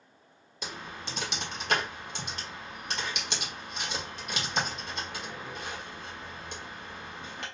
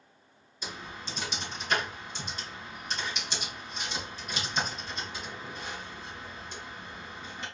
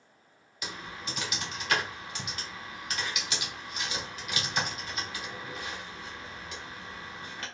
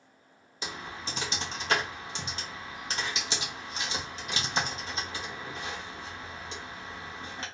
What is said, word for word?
(no speech)